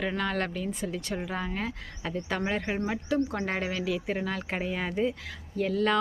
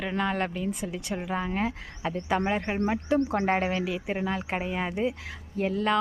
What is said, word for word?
திருநாள் அப்படின்னு சொல்லி சொல்கிறாங்க. அது தமிழர்கள் மட்டும் கொண்டாட வேண்டிய திருநாள் கிடையாது. எல்லா